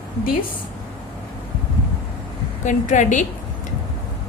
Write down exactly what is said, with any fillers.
This contradict